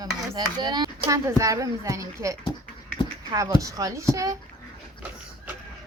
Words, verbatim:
منتظرم چند تا ضربه میزنیم که هواش خالی شه.